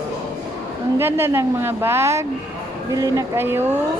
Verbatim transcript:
Ang ganda ng mga bag. Bili na kayo.